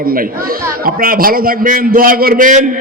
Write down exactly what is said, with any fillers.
আপনারা ভালো থাকবেন, দোয়া করবেন।